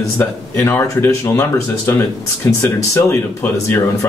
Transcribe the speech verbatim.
is that in our traditional number system, it's considered silly to put a zero in front